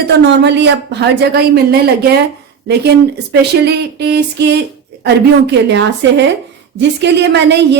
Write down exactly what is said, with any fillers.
तो नॉर्मली अब हर जगह ही मिलने लगे हैं, लेकिन स्पेशलिटी इसकी अरबियों के लिहाज से है, जिसके लिए मैंने ये